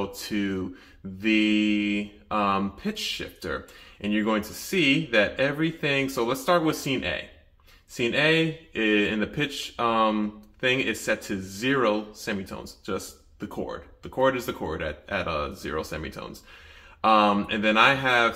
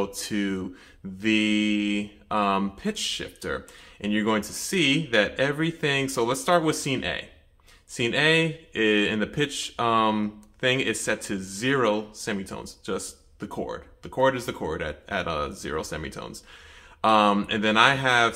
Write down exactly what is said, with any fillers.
to the um, pitch shifter, and you're going to see that everything, so let's start with scene A. Scene A in the pitch um, thing is set to zero semitones, just the chord. The chord is the chord at, at uh, zero semitones. Um, and then I have